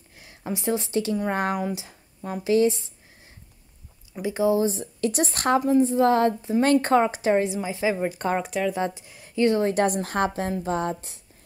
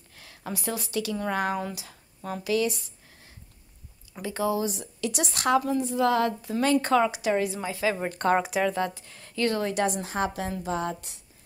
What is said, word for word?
I'm still sticking around One Piece because it just happens that the main character is my favorite character. That usually doesn't happen, but